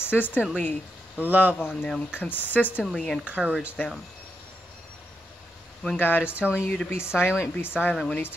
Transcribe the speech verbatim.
consistently love on them, consistently encourage them. When God is telling you to be silent, be silent. When He's